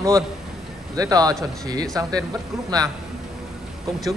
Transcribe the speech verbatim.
luôn. Giấy tờ chuẩn chỉ sang tên bất cứ lúc nào. Công chứng